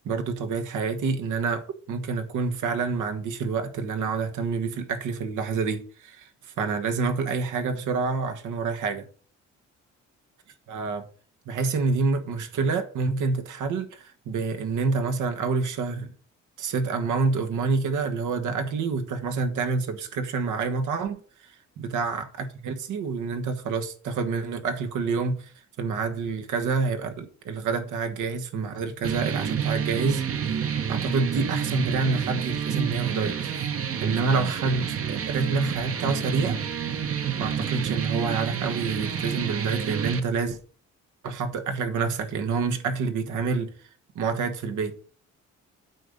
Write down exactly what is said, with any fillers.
برضو طبيعة حياتي إن أنا ممكن أكون فعلا ما عنديش الوقت اللي أنا أقعد أهتم بيه في الأكل في اللحظة دي، فأنا لازم أكل أي حاجة بسرعة عشان ورايا حاجة. فبحس إن دي م- مشكلة ممكن تتحل بإن أنت مثلا أول الشهر تسيت amount of money كده اللي هو ده أكلي، وتروح مثلا تعمل subscription مع أي مطعم بتاع أكل هيلسي، وإن أنت خلاص تاخد منه الأكل كل يوم في الميعاد الكذا، هيبقى ال- الغدا بتاعك جاهز في الميعاد الكذا، العشاء بتاعك جاهز. أعتقد دي أحسن طريقة إن حد يلتزم إن هي بدايت. إنما لو حد رتم الحياة بتاعه سريع، ما أعتقدش إن هو هيعرف أوي يلتزم بالدايت، لأن أنت لازم تحضر أكلك بنفسك، لأن هو مش أكل بيتعمل معتاد في البيت.